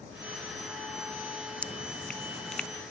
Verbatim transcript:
(no speech)